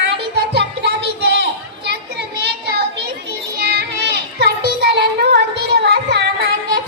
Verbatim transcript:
गाड़ी तो ಚಕ್ರವಿದೆ ಚಕ್ರ में चौबीस ಗಿಲಿಯಾ है ಕಡ್ಡಿಗಳನ್ನು ಹೊಂದಿರುವ ಸಾಮಾನ್ಯ